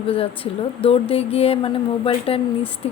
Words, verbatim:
যাচ্ছিল, দৌড় দিয়ে গিয়ে মানে মোবাইলটার নিচ থেকে